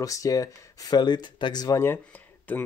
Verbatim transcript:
prostě felit takzvaně. Ten